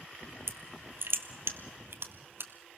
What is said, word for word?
(no speech)